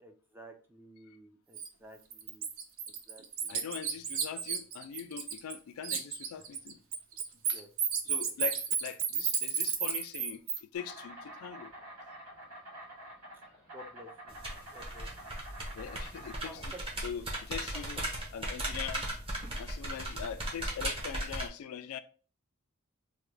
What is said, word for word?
Exactly, exactly, I exactly. don't exist without you, and you don't. You can't. You can't exist without me too. Yes, So like like this. There's this funny saying: "It takes two to tango." God bless you. God bless you. Yeah, it takes two. So it takes civil and engineering and civil engineering. Uh, it takes electrical engineering and civil engineering